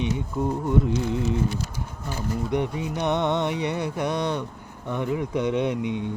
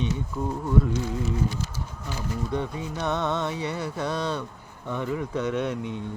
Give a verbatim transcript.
கூறு அமுத விநாயக அருள் தர நீ